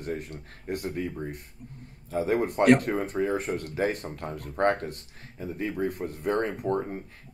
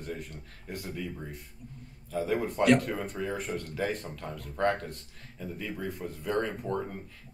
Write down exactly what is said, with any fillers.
is the debrief. Uh, they would fly yep. two and three air shows a day sometimes in practice, and the debrief was very important.